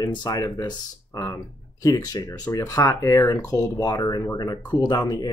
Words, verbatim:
inside of this um, heat exchanger. So we have hot air and cold water, and we're going to cool down the air